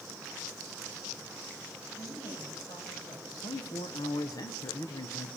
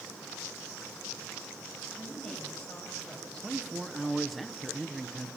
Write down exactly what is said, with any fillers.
twenty-four hours after entering country.